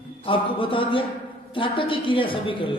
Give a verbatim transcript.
आपको बता दिया। ट्रैक्टर की क्रिया सभी कर ले।